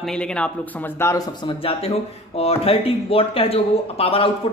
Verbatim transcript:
नहीं, लेकिन आप लोग समझदार हो, सब समझ जाते हो। और थर्टी वॉट का है जो वो पावर आउटपुट